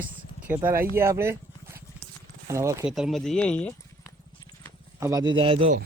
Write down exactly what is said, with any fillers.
ખેતર આવી ગયા આપણે અને હવે ખેતરમાં જઈએ છીએ આ બાજુ જાય તો